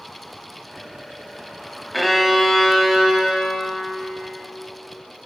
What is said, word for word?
(no speech)